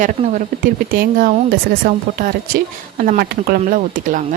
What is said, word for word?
இறக்குன பிறகு திருப்பி தேங்காயும் கசகசாவும் போட்டு அரைச்சி அந்த மட்டன் குழம்புல ஊற்றிக்கலாங்க.